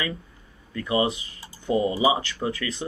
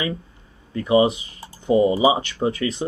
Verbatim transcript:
because for large purchases